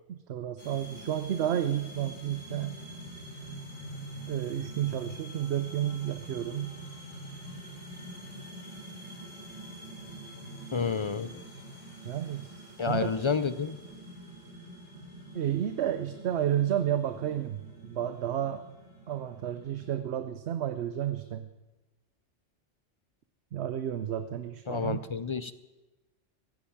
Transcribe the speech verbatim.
Restauration şu anki daha iyi. Şu anki işte üç gün çalışıyor. Şimdi dört gün yapıyorum. Hmm. Yani, ya ayrılacağım dedim. E, iyi de işte ayrılacağım ya, bakayım. Ba daha avantajlı işler bulabilsem ayrılacağım işte. Ya arıyorum zaten iş. Avantajlı iş.